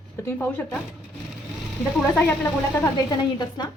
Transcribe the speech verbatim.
तर तुम्ही पाहू शकता इथं थोडासाही आपल्याला गोलाकार भाग द्यायचा नाही इंटक्सला.